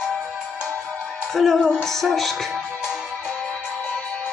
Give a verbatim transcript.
Hello, Sashk.